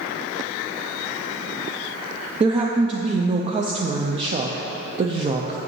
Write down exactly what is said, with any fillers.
There happened to be no customer in the shop, but Jacques